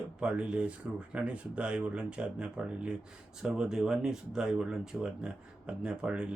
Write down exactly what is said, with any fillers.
पाळलेली आहे. श्रीकृष्णाने सुद्धा आईवडिलांची आज्ञा पाळलेली आहे. सर्व देवांनी सुद्धा आईवडिलांची आज्ञा आज्ञा पाळलेली